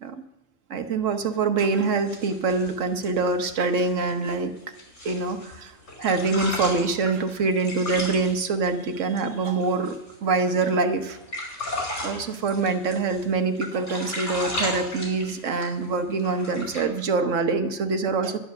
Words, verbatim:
Yeah. I think also for brain health, people consider studying and like, you know, having information to feed into their brains so that they can have a more wiser life. Also for mental health, many people consider therapies and working on themselves, journaling. So these are also